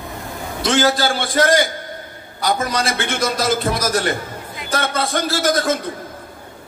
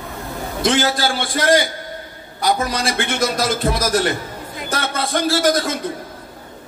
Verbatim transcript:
दुई हजार मसीह आपण माने बिजू जनता क्षमता देले तार प्रासंगिकता देखंतु